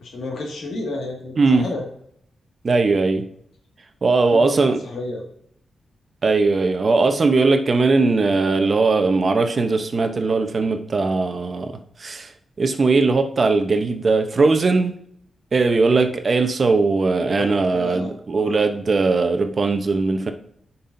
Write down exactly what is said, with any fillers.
عشان ما كانتش شريرة، هي كانت امم. حلوة. ايوه ايوه. هو هو كانت اصلا. مسرحية. ايوه ايوه، هو اصلا بيقول لك كمان ان آه، اللي هو ما اعرفش انت سمعت اللي هو الفيلم بتاع اسمه ايه اللي هو بتاع الجليد ده، فروزن. بيقول لك ايلسا وانا اه ولاد رابنزل من فيلم.